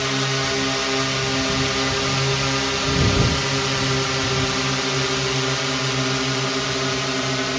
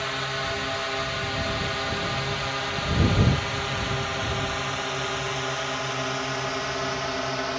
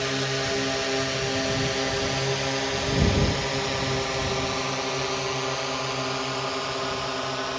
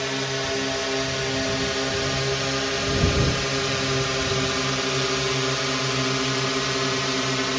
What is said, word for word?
(no speech)